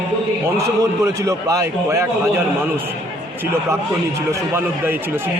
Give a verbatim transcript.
অংশগ্রহণ করেছিল প্রায় কয়েক হাজার মানুষ, ছিল প্রাক্তনী, ছিল শুভানুধ্যায়ী, ছিল